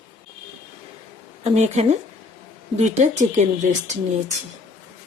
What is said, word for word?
আমি এখানে দুইটা চিকেন ব্রেস্ট নিয়েছি।